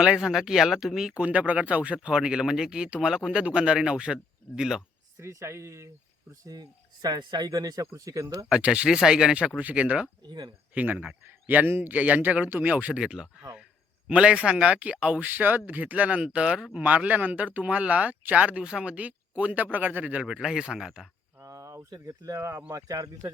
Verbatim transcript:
मला हे सांगा की याला तुम्ही कोणत्या प्रकारचं औषध फवारणी केलं, म्हणजे की तुम्हाला कोणत्या दुकानदाराने औषध दिलं? श्री साई कृषी साई गणेशा कृषी केंद्र. अच्छा, श्री साई गणेशा कृषी केंद्र हिंगणघाट हिंगणघाट यां यांच्याकडून तुम्ही औषध घेतलं. मला हे सांगा की औषध घेतल्यानंतर मारल्यानंतर तुम्हाला चार दिवसामध्ये कोणत्या प्रकारचा रिझल्ट भेटला हे सांगा. आता औषध घेतल्या चार दिवसाच्या